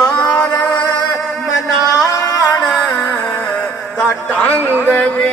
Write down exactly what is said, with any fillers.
मनाण दा ढंग